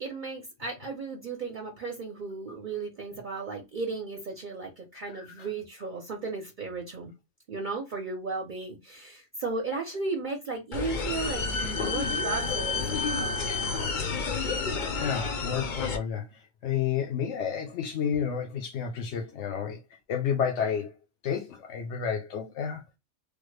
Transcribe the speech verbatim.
it makes I, I really do think I'm a person who really thinks about like eating is such a like a kind of ritual, something is spiritual, you know, for your well being. So it actually makes like eating feel like more thoughtful somehow. Yeah, more purple, yeah. I, me, it makes me, you know, it makes me appreciate, you know, every bite I take, every bite I took, yeah.